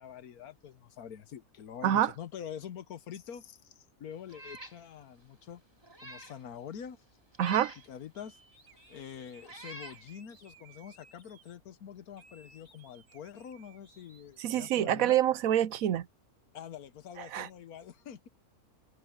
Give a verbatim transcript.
la variedad, pues no sabría decir que lo muchos, ¿no? Pero es un poco frito. Luego le echan mucho como zanahorias, Ajá. picaditas, eh, cebollines, los conocemos acá, pero creo que es un poquito más parecido como al puerro, no sé si Sí, sí, ya sí, por acá le allá. llamamos cebolla china. Ándale, pues algo así, no igual.